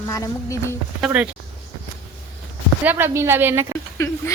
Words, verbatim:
મારે મૂકી દીધી આપણે આપણા બીલા બેન